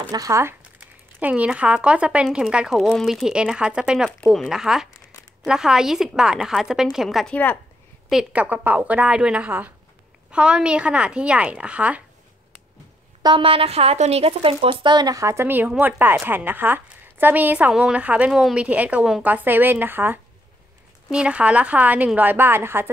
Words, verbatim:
นะคะอย่างนี้นะคะก็จะเป็นเข็มกัดของวง บี ที เอส นะคะจะเป็นแบบกลุ่มนะคะราคายี่สิบบาทนะคะจะเป็นเข็มกัดที่แบบติดกับกระเป๋าก็ได้ด้วยนะคะเพราะมันมีขนาดที่ใหญ่นะคะต่อมานะคะตัวนี้ก็จะเป็นโปสเตอร์นะคะจะมีอยู่ทั้งหมดแปดแผ่นนะคะจะมีสองวงนะคะเป็นวง บี ที เอส กับวง ก็อด เซเว่น นะคะนี่นะคะราคาหนึ่งร้อยบาทนะคะ